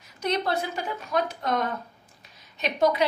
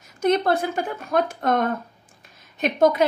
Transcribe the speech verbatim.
तो ये पर्सन पता है बहुत हिपोक्रेट